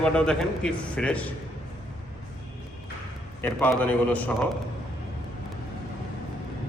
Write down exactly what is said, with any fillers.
এবারটাও দেখেন কি ফ্রেশ, এর পাওদানিগুলো সহ।